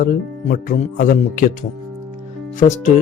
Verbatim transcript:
மற்றும் அதன் முக்கியத்துவம். ஃபர்ஸ்ட்,